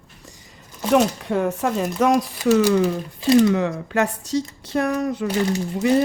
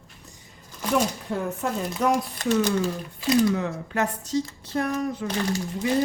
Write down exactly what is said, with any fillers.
Donc, euh, ça vient dans ce film plastique. Je vais l'ouvrir.